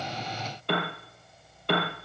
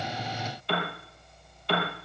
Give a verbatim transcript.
(no speech)